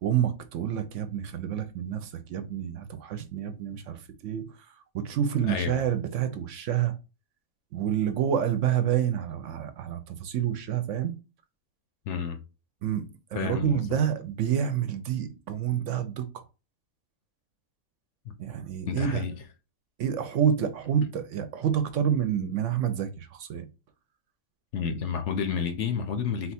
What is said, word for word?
وامك تقول لك يا ابني خلي بالك من نفسك، يا ابني هتوحشني، يا ابني مش عارف ايه، وتشوف ايوه. المشاعر بتاعت وشها واللي جوه قلبها باين على على, على تفاصيل وشها، فاهم؟ امم. مم، فاهم الراجل قصدك. ده بيعمل دي بمنتهى الدقة. يعني ده ايه ده؟ حقيقي. ايه ده؟ حوت، لا حوت، يعني حوت اكتر من من احمد زكي شخصيا. مم. محمود المليجي محمود المليجي